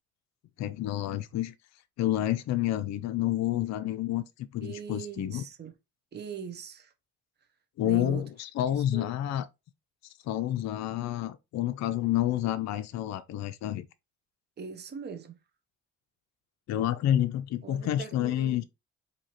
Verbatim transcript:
tecnológicos pelo resto da minha vida, não vou usar nenhum outro tipo de dispositivo, Isso, isso. Nenhum ou outro só dispositivo. usar, só usar, ou no caso, não usar mais celular pelo resto da vida. Isso mesmo. Eu acredito que por Outra questões, pergunta.